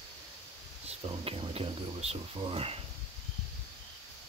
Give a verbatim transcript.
This phone camera can't go over so far.